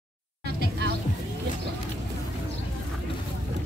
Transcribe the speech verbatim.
Take out.